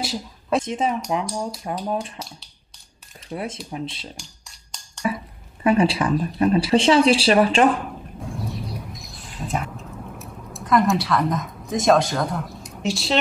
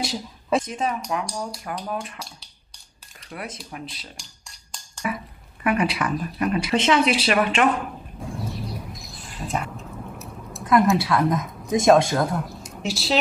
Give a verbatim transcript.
吃和鸡蛋黄包条猫炒，可喜欢吃了。啊，看看馋的，看看馋，快下去吃吧，走。大家看看馋的，这小舌头，你吃。